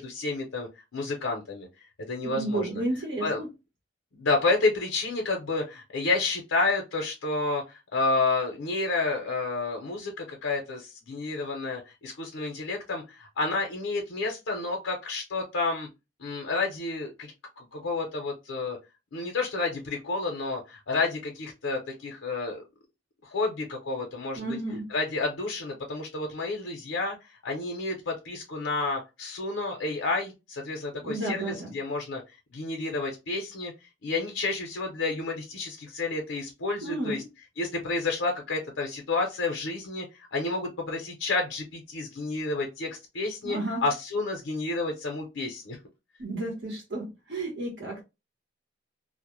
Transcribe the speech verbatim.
всеми там музыкантами. Это Было невозможно. бы По интересно. Да, по этой причине, как бы, я считаю то, что, а, нейро, а, музыка какая-то, сгенерированная искусственным интеллектом, она имеет место, но как что-то, м, ради каки ка какого-то вот, э, ну, не то что ради прикола, но ради каких-то таких, э, хобби какого-то, может быть, Мгм. ради отдушины. Потому что вот мои друзья, они имеют подписку на Suno AI, соответственно, такой сервис, Да-да-да. где можно генерировать песни, и они чаще всего для юмористических целей это используют. То М. есть, если произошла какая-то там ситуация в жизни, они могут попросить ChatGPT сгенерировать текст песни, а Ага. Suno сгенерировать саму песню. Да ты что? И как?